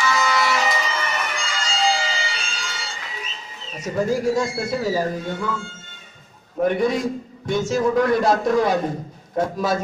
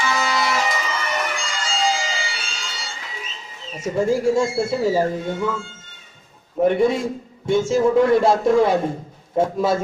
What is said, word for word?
अच्छा बदे के दस कैसे मिलाएंगे हम बर्गरी पीछे फोटो डॉक्टर वाली